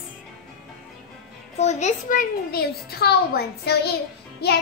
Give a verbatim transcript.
For this one, there's tall ones, so it, yeah.